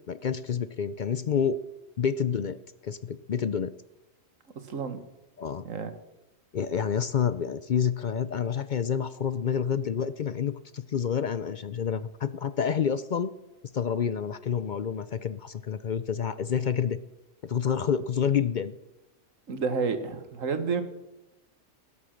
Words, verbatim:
ما كانش كريسبي كريم، كان اسمه بيت الدونات، كان اسمه كده، بيت الدونات. اصلا. اه. يا. يعني اصلا يعني في ذكريات انا مش عارف هي ازاي محفوره في دماغي لغايه دلوقتي، مع اني كنت طفل صغير، انا مش مش قادر افهم. حتى حتى اهلي اصلا مستغربين. انا بحكي لهم بقول لهم انا فاكر ما حصل كذا كذا، يقولوا انت ازاي ازاي فاكر ده؟ انت كنت صغير، كنت صغير جدا. ده هي الحاجات دي